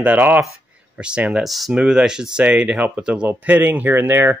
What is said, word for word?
that off, or sand that smooth, I should say, to help with the little pitting here and there.